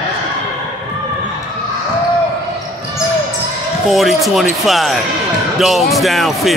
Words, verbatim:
forty twenty-five, Dogs downfield.